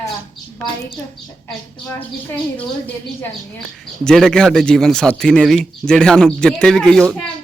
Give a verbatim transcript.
bike Activa ਜਿੱਥੇ ਅਸੀਂ ਰੋਜ਼ daily ਜਾਂਦੇ ਆ, ਜਿਹੜੇ ਕਿ ਸਾਡੇ ਜੀਵਨ ਸਾਥੀ ਨੇ ਵੀ, ਜਿਹੜੇ ਸਾਨੂੰ ਜਿੱਥੇ ਵੀ ਗਈ